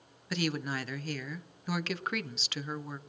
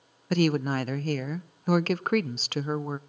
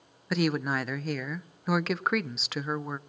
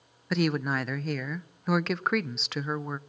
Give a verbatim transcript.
But he would neither hear nor give credence to her words.